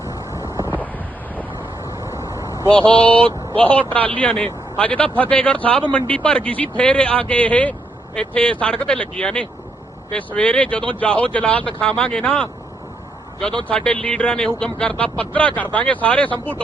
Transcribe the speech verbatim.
ਬਹੁਤ ਬਹੁਤ ਟਰਾਲੀਆਂ ਨੇ। ਅਜੇ ਤਾਂ ਫਤਿਹਗੜ੍ਹ ਸਾਹਿਬ ਮੰਡੀ ਭਰ ਗਈ ਸੀ, ਫੇਰ ਆ ਕੇ ਇਹ ਇੱਥੇ ਸੜਕ ਤੇ ਲੱਗੀਆਂ ਨੇ। ਤੇ ਸਵੇਰੇ ਜਦੋਂ ਜਾਹੋ ਜਲਾਲ ਦਿਖਾਵਾਂਗੇ ਨਾ, ਜਦੋਂ ਸਾਡੇ ਲੀਡਰਾਂ ਨੇ ਹੁਕਮ ਕਰਤਾ ਪੱਧਰਾ ਕਰ ਦਾਂਗੇ ਸਾਰੇ ਸੰਭੂ